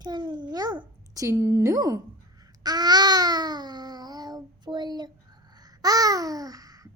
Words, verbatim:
చిన్ను చిన్ను ఆ బోలు ఆ